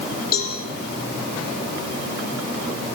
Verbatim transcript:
(no speech)